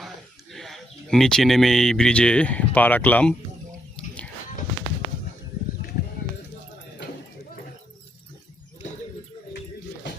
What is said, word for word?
নিচে নেমে এই ব্রিজে পা রাখলাম।